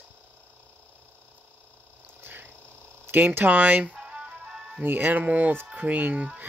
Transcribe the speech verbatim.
Game time. The animal of green